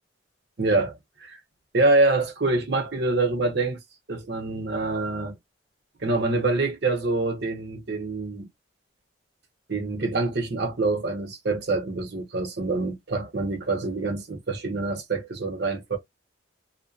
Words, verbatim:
Ja. Ja, ja, ist cool. Ich mag, wie du darüber denkst, dass man, äh, genau, man überlegt ja so den, den, den gedanklichen Ablauf eines Webseitenbesuchers und dann packt man die quasi die ganzen verschiedenen Aspekte so in Reihenfolge.